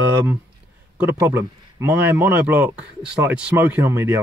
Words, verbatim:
Um, got a problem. My monoblock started smoking on me the other